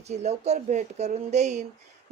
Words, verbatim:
ची लवकर भेट करून देईन.